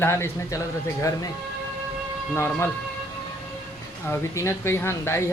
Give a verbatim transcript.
हाल इसने चलत रहे घर में नॉर्मल अभी तीन कोई हाँ दाई